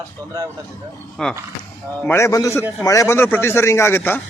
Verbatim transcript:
ತೊಂದರೆ ಆಗ್ಬಿಟ್ಟಿದೆ. ಹಾಂ, ಮಳೆ ಬಂದು ಮಳೆ ಬಂದರೂ ಪ್ರತಿ ಸರಿ ಹಿಂಗಾಗುತ್ತಾ?